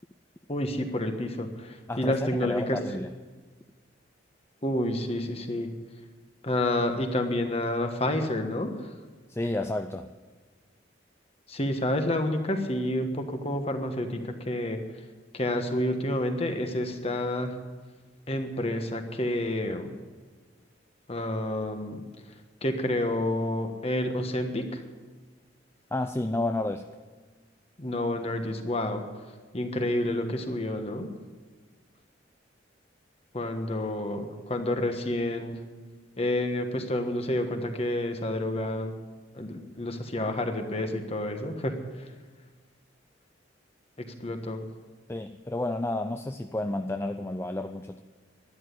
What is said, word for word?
Uy, sí, por el piso. Y Hasta las cena sería tecnológicas, horrible. uy, sí, sí, sí. Ah, y también a Pfizer, ¿no? Sí, exacto. Sí, sabes, la única, sí, un poco como farmacéutica que, que ha subido últimamente es esta empresa que, am, que creó el Ozempic. Ah, sí, Novo Nordisk. No Nordisk, wow. Increíble lo que subió, ¿no? Cuando, cuando recién, eh, pues todo el mundo se dio cuenta que esa droga los hacía bajar de peso y todo eso. Explotó. Sí, pero bueno, nada, no sé si pueden mantener como el valor mucho tiempo.